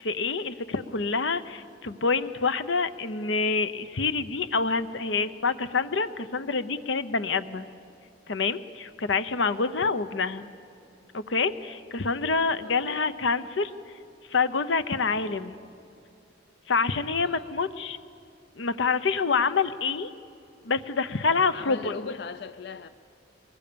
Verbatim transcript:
في ايه الفكره كلها في بوينت واحده، ان سيري دي او هنس هي اسمها كاساندرا. كاساندرا دي كانت بني ادمه تمام، وكانت عايشه مع جوزها وابنها. اوكي، كاساندرا جالها كانسر، فجوزها كان عالم، فعشان هي ما تموتش ما تعرفيش هو عمل ايه، بس دخلها في روبوت على شكلها